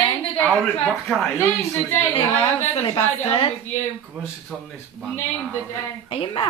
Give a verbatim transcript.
Name the day. I was back at you. Name the day that I ever tried it on with you. Come and sit on this man. Name the day. Are you mad?